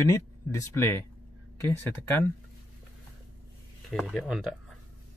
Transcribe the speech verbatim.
unit display. Oke, saya tekan. Oke, dia on tak.